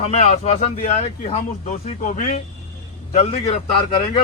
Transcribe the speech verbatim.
हमें आश्वासन दिया है कि हम उस दोषी को भी जल्दी गिरफ्तार करेंगे।